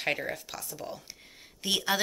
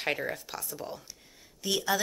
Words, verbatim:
tighter if possible. The other